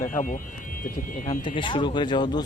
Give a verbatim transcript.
দেখাবো। তো ঠিক এখান থেকে শুরু করে যতদূর